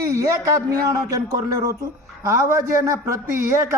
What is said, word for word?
એક आदमी आना केन कर ले रो छू आवाजे ने प्रति एक